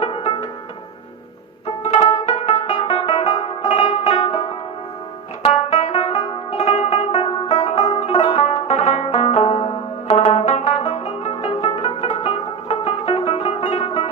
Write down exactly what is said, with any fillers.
(no speech)